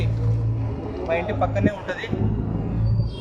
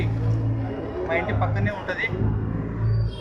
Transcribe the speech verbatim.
మా ఇంటి పక్కనే ఉంటుంది.